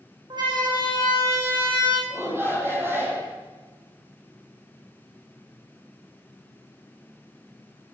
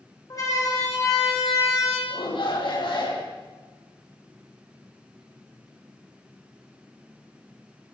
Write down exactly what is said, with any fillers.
(no speech)